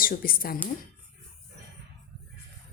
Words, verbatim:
చూపిస్తాను.